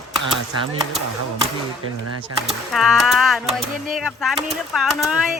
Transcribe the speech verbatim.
อ่าสามีหรือเปล่าครับผมที่เป็นหัวหน้าช่างค่ะหน่วยยินดีกับสามีหรือเปล่าหน่อย